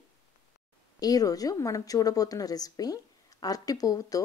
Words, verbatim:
ఈరోజు మనం చూడబోతున్న రెసిపీ అరటి పువ్వుతో